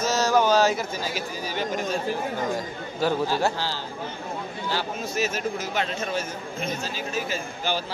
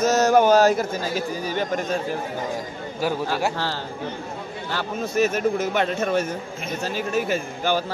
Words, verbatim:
बाबा करते नाही घेतली व्यापारी घरगुती का? हा आपण नुसतं याचं डुकडे बाटा ठरवायचं त्याच्याने इकडे विकायचं गावात.